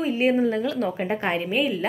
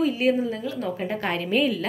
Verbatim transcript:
ഇല്ലേ എന്നുള്ളത് നോക്കേണ്ട കാര്യമേ ഇല്ല.